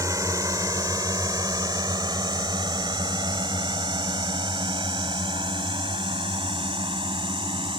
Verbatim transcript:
(no speech)